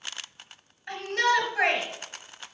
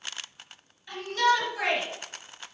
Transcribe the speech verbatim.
I'm not afraid.